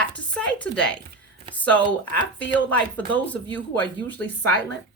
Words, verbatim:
have to say today. So I feel like for those of you who are usually silent,